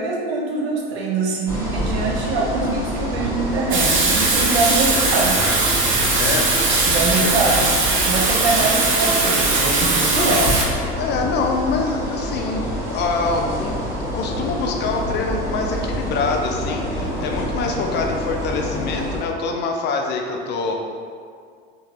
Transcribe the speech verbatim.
Respondo os meus treinos, assim, mediante alguns vídeos que eu vejo na internet. Isso já é necessário. Já é necessário. Não tem mais É, não, mas assim, uh, costumo buscar um treino mais equilibrado, assim. É muito mais focado em fortalecimento, né? Eu tô numa fase aí que eu tô